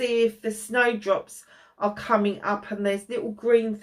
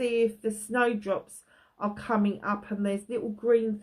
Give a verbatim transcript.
See if the snowdrops are coming up, and there's little green